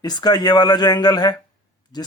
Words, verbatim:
इसका ये वाला जो एंगल है जिस